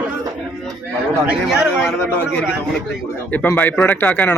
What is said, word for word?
ഇപ്പം by product ആക്കാനാണ്